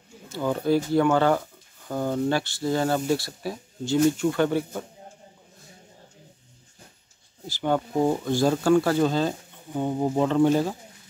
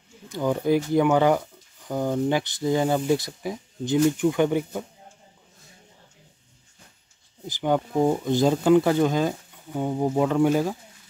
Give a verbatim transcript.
और एक ये हमारा नेक्स्ट डिजाइन आप देख सकते हैं जिमी चू फैब्रिक पर। इसमें आपको जरकन का जो है वो बॉर्डर मिलेगा